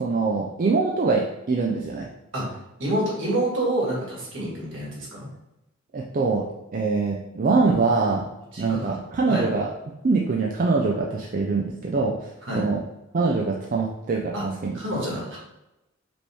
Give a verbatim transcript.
その、妹がいいるんですよね。あ、妹、妹をなんか助けに行くみたいなやつですか？えっと、えー、ワンは、なんか、彼女が、はい、シンジ君には彼女が確かいるんですけど、はい、その、彼女が捕まってるから助けに行く。あ、彼女なんだ。